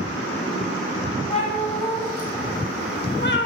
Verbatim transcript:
(no speech)